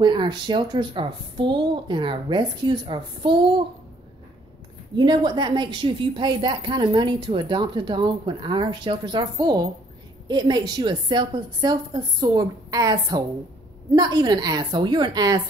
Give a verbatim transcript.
when our shelters are full and our rescues are full, you know what that makes you? If you pay that kind of money to adopt a dog when our shelters are full, it makes you a self, self-absorbed asshole. Not even an asshole. You're an ass